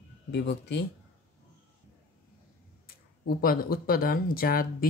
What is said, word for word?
विभक्ति उपादान उत्पादन जात